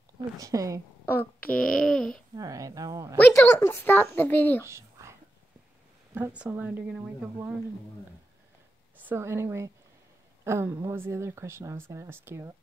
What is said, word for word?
Okay. Okay. Alright, I won't. Wait, don't stop the video. Not so loud, you're gonna wake up Lauren. So anyway, um, what was the other question I was gonna ask you?